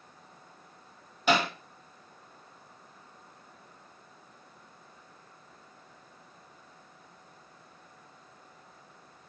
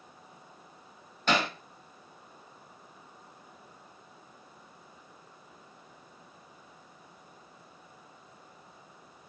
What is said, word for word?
(no speech)